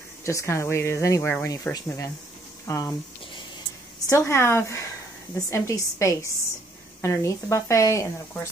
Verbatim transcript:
just kind of the way it is anywhere when you first move in. Um, still have this empty space underneath the buffet, and then of course